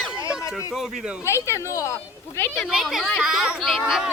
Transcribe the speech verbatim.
Če to videl. Glejte no, pogledajte no, no je to kleta.